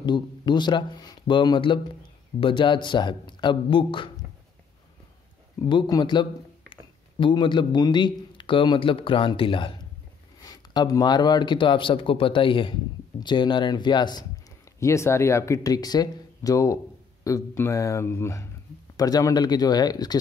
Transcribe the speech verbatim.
दू, दूसरा ब मतलब बजाज साहब। अब बुक, बुक मतलब बू मतलब बूंदी, क मतलब क्रांतिलाल। अब मारवाड़ की तो आप सबको पता ही है, जय नारायण व्यास। ये सारी आपकी ट्रिक्स है जो प्रजामंडल की जो है इसके